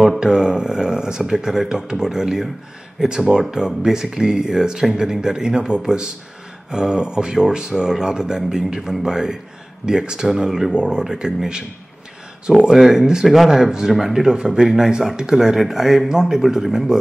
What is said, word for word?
About uh, a subject that I talked about earlier. It's about uh, basically uh, strengthening that inner purpose uh, of yours uh, rather than being driven by the external reward or recognition. So uh, in this regard, I have reminded of a very nice article I read. I am not able to remember